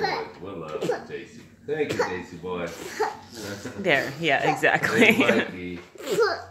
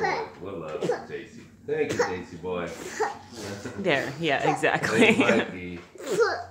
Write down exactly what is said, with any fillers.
What love, Tasty. Thank you, Tasty boy. There, yeah, exactly.